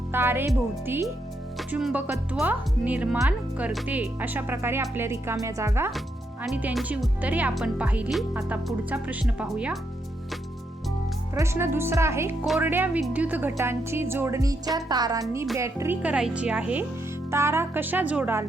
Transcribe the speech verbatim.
तारेभोवती चुंबकत्व निर्माण करते. अशा प्रकारे आपल्या रिकाम्या जागा आणि त्यांची उत्तरे आपण पाहिली. आता पुढचा प्रश्न पाहूया. प्रश्न दुसरा आहे, कोरड्या विद्युत घटांची जोडणीच्या तारांनी बॅटरी करायची आहे. तारा कशा जोडाल